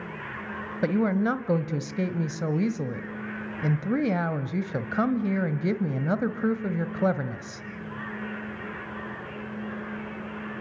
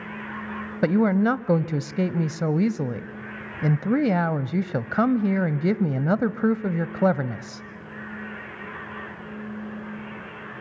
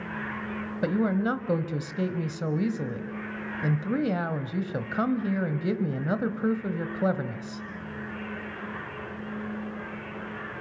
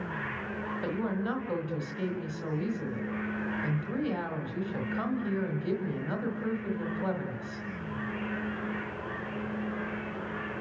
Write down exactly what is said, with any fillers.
But you are not going to escape me so easily. In three hours you shall come here and give me another proof of your cleverness.